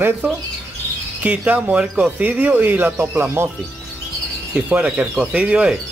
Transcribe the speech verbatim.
eso quitamos el cocidio y la toplasmosis. Si fuera que el cocidio es